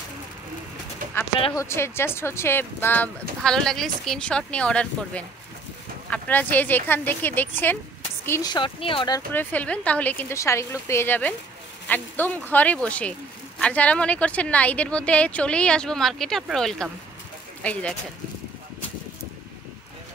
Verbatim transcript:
আপনারা হচ্ছে জাস্ট হচ্ছে ভালো লাগলে স্ক্রিনশট নিয়ে অর্ডার করবেন। আপনারা যে যেখান থেকে দেখছেন স্ক্রিনশট নিয়ে অর্ডার করে ফেলবেন, তাহলে কিন্তু শাড়িগুলো পেয়ে যাবেন একদম ঘরে বসে। আর যারা মনে করছেন না ঈদের মধ্যে চলেই আসবো মার্কেটে, আপনারা ওয়েলকাম। এই যে দেখেন